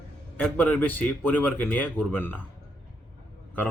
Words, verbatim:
একবারের বেশি পরিবারকে নিয়ে ঘুরবেন না।